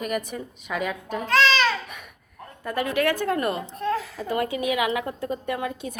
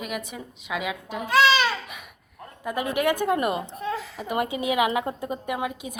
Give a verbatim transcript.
উঠে গেছেন সাড়ে আটটায়। তাড়াতাড়ি উঠে গেছে কেন? তোমাকে নিয়ে রান্না করতে করতে আমার কি